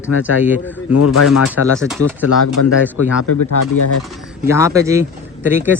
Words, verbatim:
देखना चाहिए। नूर भाई माशाल्लाह से चुस्त लाख बंदा है, इसको यहाँ पे बिठा दिया है। यहाँ पे जी तरीके